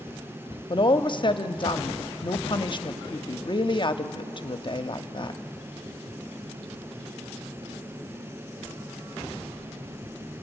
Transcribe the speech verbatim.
When all was said and done, no punishment could be really adequate to a day like that.